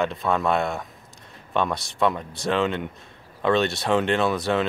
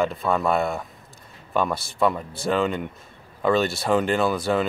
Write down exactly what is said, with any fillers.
I had to find my, uh, find my, find my zone, and I really just honed in on the zone.